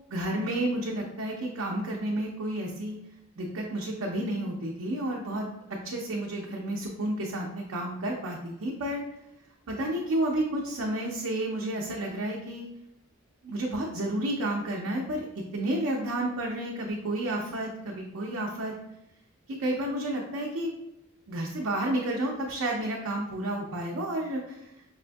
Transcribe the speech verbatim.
घर में मुझे लगता है कि काम करने में कोई ऐसी दिक्कत मुझे कभी नहीं होती थी और बहुत अच्छे से मुझे घर में सुकून के साथ में काम कर पाती थी। पर पता नहीं क्यों अभी कुछ समय से मुझे ऐसा लग रहा है कि मुझे बहुत ज़रूरी काम करना है, पर इतने व्यवधान पड़ रहे हैं, कभी कोई आफ़त, कभी कोई आफ़त, कि कई बार मुझे लगता है कि घर से बाहर निकल जाऊँ तब शायद मेरा काम पूरा हो पाएगा। और